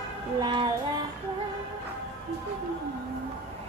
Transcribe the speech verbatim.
La la la.